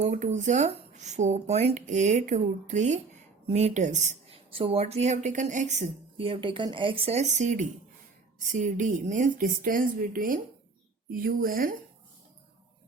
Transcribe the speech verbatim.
four twos are four point eight root three meters. So what we have taken x? We have taken x as C D. C D means distance between U and